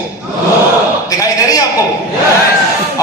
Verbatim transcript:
दिखाई दे रही है आपको?